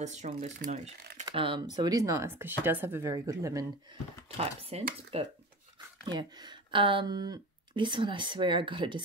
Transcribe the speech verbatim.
the strongest note. Um, so it is nice because she does have a very good lemon type scent. But yeah, um, this one I swear I got it just